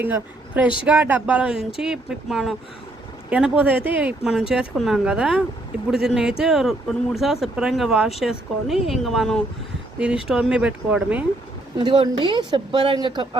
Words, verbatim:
ఇంకా ఫ్రెష్గా డబ్బాలో నుంచి మనం ఎనపోత అయితే మనం చేసుకున్నాం కదా, ఇప్పుడు దీన్ని అయితే రెండు మూడు సార్లు శుభ్రంగా వాష్ చేసుకొని ఇంకా మనం దీన్ని స్టవ్ మీద పెట్టుకోవడమే. ఇదిగోండి శుభ్రంగా